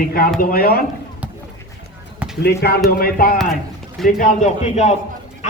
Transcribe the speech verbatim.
Ricardo ngayon. Ricardo may tangay. Ricardo kick out.